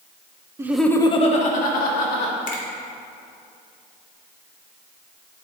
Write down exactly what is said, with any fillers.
(no speech)